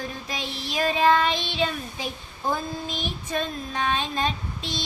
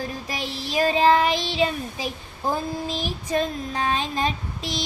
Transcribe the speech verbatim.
ഒരു തൈയൊരായിരം തൈ ഒന്നിച്ചൊന്നായി നട്ടി